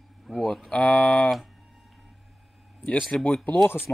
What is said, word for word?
Вот. А если будет плохо, смотрите.